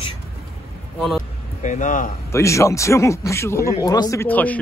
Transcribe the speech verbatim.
Ana. Fena. Dayı jantı mı unutmuşuz oğlum? O nasıl bir taş ya?